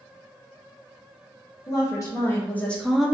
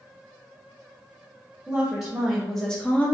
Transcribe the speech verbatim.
Lawford's mind was as calm